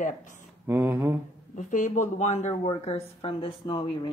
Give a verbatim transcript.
Depths. Mm-hmm. The fabled wonder workers from the snowy range.